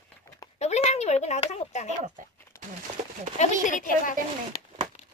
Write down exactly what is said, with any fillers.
러블리 사장님 얼굴 나와도 상관없잖아요. 상관없어요. 응. 얼굴들이 대박 때문에.